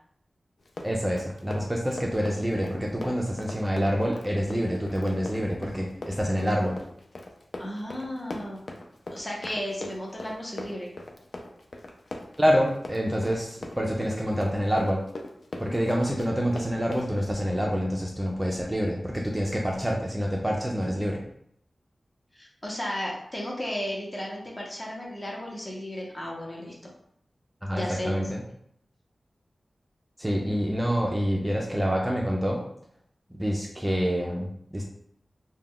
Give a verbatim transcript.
Eso, eso. La respuesta es que tú eres libre, porque tú cuando estás encima del árbol eres libre, tú te vuelves libre porque estás en el árbol. Ah, o sea que si me monto en el árbol soy libre. Claro, entonces por eso tienes que montarte en el árbol. Porque digamos, si tú no te montas en el árbol, tú no estás en el árbol, entonces tú no puedes ser libre, porque tú tienes que parcharte. Si no te parchas, no eres libre. O sea, tengo que literalmente parcharme en el árbol y soy libre. Ah, bueno, listo. Ajá, Ya sé. exactamente. Sí, y no, y vieras que la vaca me contó, dice que,